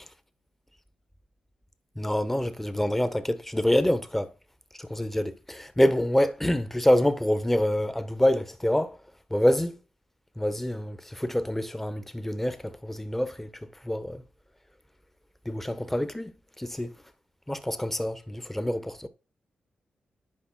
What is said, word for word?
Non, non, j'ai pas j'ai besoin de rien, t'inquiète. Tu devrais y aller en tout cas. Je te conseille d'y aller. Mais bon, ouais, plus sérieusement, pour revenir euh, à Dubaï, là, et cetera. Bon, vas-y. Vas-y, hein. S'il faut, tu vas tomber sur un multimillionnaire qui va te proposer une offre et tu vas pouvoir euh, débaucher un contrat avec lui. Qui sait? Moi, je pense comme ça. Je me dis, il faut jamais reporter.